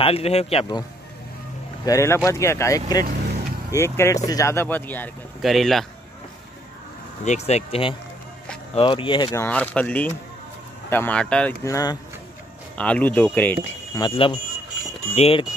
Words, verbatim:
खा रहे हो क्या ब्रो? करेला बच गया का? एक क्रेट एक क्रेट से ज़्यादा बच गया यार करेला, देख सकते हैं। और ये है गंवार फली, टमाटर इतना, आलू दो क्रेट, मतलब डेढ़